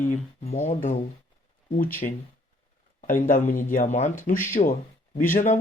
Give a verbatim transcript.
Model. Учень. А він дав мені діамант. Ну що, більше на